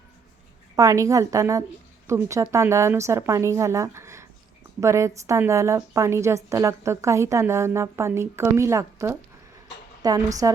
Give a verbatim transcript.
पाणी घालताना तुमच्या तांदळानुसार पाणी घाला. बरेच तांदळाला पाणी जास्त लागतं, काही तांदळांना पाणी कमी लागतं, त्यानुसार